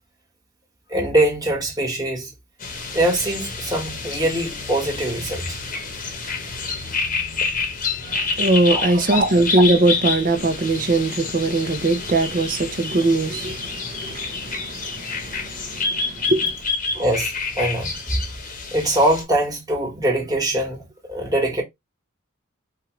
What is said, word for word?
endangered species, they have seen some really positive results. Oh, I saw something about panda population recovering a bit. That was such a good news. Yes, and uh, it's all thanks to dedication, uh, dedication